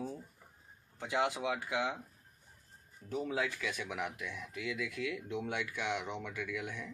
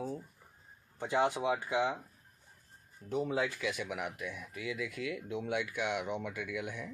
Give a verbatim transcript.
पचास वाट का डोम लाइट कैसे बनाते हैं। तो ये देखिए डोम लाइट का रॉ मटेरियल है।